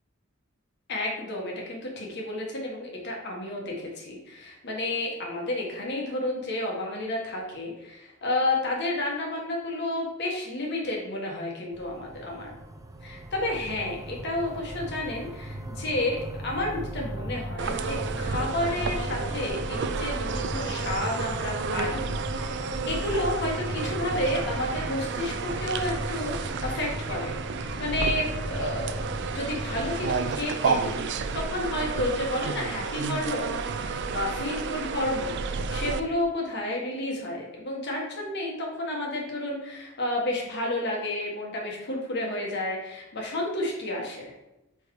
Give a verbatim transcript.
একদম, এটা কিন্তু ঠিকই বলেছেন এবং এটা আমিও দেখেছি। মানে আমাদের এখানেই ধরুন যে অবাঙালিরা থাকে, আহ, তাদের রান্না বান্নাগুলো বেশ লিমিটেড মনে হয় কিন্তু আমাদের আমার। তবে হ্যাঁ, এটাও অবশ্য জানেন যে আমার যেটা মনে হয় যে খাবারের সাথে এই যে বিভিন্ন স্বাদ আমরা পাই, এগুলো হয়তো কিছুভাবে আমাদের মস্তিষ্ককেও একটু অ্যাফেক্ট করে। মানে আহ, যদি ভালো কিছু খেয়ে থাকি, তখন হয়তো যে বলে না হ্যাপি হরমোন বা ফিল গুড হরমোন, সেগুলো বোধহয় রিলিজ হয় এবং যার জন্যেই তখন আমাদের ধরুন আহ, বেশ ভালো লাগে, মনটা বেশ ফুরফুরে হয়ে যায় বা সন্তুষ্টি আসে।